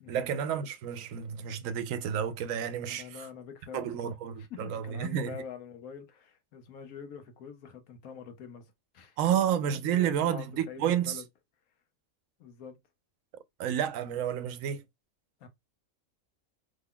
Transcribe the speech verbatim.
لكن انا مش مش مش ديديكيتد او كده يعني، مش انا لا انا بيك حابب فان. الموضوع للدرجه كان عندي دي. لعبه على الموبايل اسمها جيوغرافي كويز، ختمتها مرتين مثلا. اه مش دي اللي اسئله بيقعد طبعا يديك بتاريخ البلد. بوينتس؟ بالظبط. لا ولا مش دي.